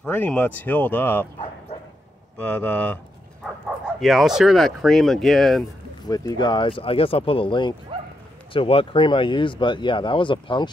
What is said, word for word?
pretty much healed up. But uh, yeah, I'll share that cream again with you guys. I guess I'll put a link to what cream I use. But yeah, that was a puncture.